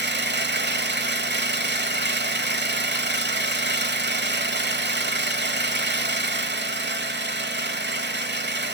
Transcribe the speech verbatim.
(no speech)